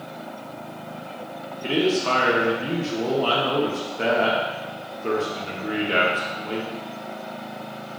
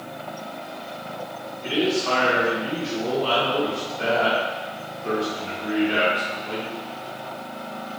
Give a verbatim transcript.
It is higher than usual. I noticed that. Thurston agreed absolutely.